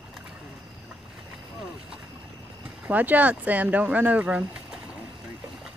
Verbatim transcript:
Watch out, Sam. Don't run over them.